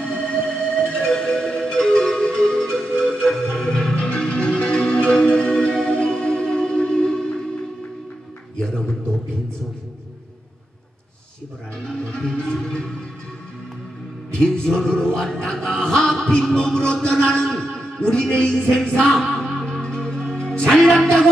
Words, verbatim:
여러분도 빈손, 시보랄 나도 빈손, 빈손으로 왔다가 빈몸으로 떠나는 우리네 인생사. 잘났다고